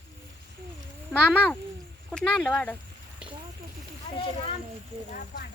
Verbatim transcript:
मामा कुठं आणलं वाड